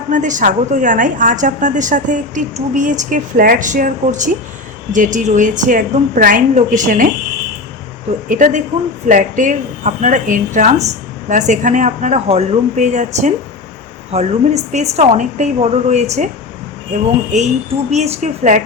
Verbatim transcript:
আপনাদের স্বাগত জানাই। আজ আপনাদের সাথে একটি টু বিএইচকে ফ্ল্যাট শেয়ার করছি, যেটি রয়েছে একদম প্রাইম লোকেশনে। তো এটা দেখুন ফ্ল্যাটের আপনারা এন্ট্রান্স, প্লাস এখানে আপনারা হল রুম পেয়ে যাচ্ছেন। হল রুমের স্পেসটা অনেকটাই বড় রয়েছে এবং এই টু বিএইচকে ফ্ল্যাট